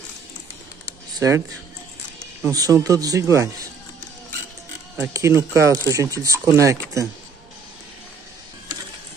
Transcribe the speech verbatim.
certo? Não são todos iguais. Aqui no caso a gente desconecta